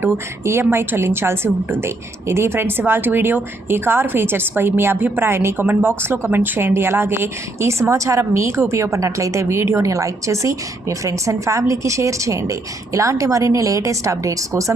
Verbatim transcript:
పాటు ఈఎంఐ చెల్లించాల్సి ఉంటుంది. ఇది ఫ్రెండ్స్ ఇవాల్టి వీడియో. ఈ కార్ ఫీచర్స్పై మీ అభిప్రాయాన్ని కామెంట్ బాక్స్లో కామెంట్ చేయండి. అలాగే ఈ సమాచారం మీకు ఉపయోగపడినట్లయితే వీడియోని లైక్ చేసి మీ ఫ్రెండ్స్ అండ్ ఫ్యామిలీకి షేర్ చేయండి. ఇలాంటి మరిన్ని లేటెస్ట్ అప్డేట్స్ కోసం